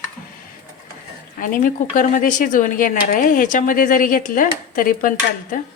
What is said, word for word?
आणि मी कुकरमध्ये शिजवून घेणार आहे. ह्याच्यामध्ये जरी घेतलं तरी पण चालतं.